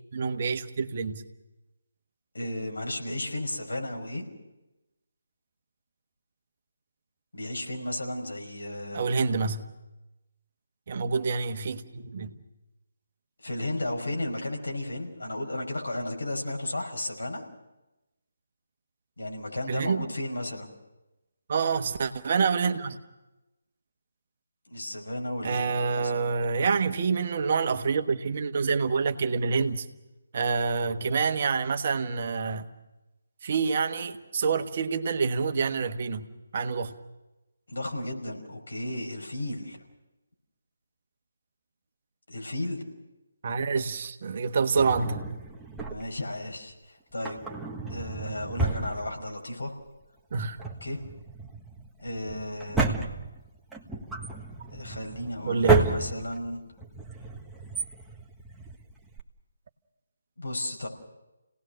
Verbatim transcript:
منهم بيعيشوا كتير في الهند. آه معلش، بيعيش فين؟ السافانا او ايه؟ بيعيش فين مثلا زي او آه الهند مثلا، يعني موجود يعني في كتير في الهند. في الهند او فين المكان التاني؟ فين؟ انا اقول انا كده ق- انا كده سمعته صح، السافانا. يعني المكان في ده موجود الهند، فين مثلا؟ اه اه سافانا او الهند مثلا. السافانا والهند مثلا. آه يعني في منه النوع الافريقي، في منه زي ما بقول لك اللي من الهند. آه كمان يعني مثلا آه في يعني صور كتير جدا لهنود يعني راكبينه مع انه ضخم. ضخم جدا، اوكي. الفيل. الفيل. عاش، جبتها بسرعة انت. ماشي، عاش. طيب، آه، اقول لك انا على واحدة لطيفة. اوكي. آه، خليني قول اقول لي يا لك غالي. مثلا. بص، طب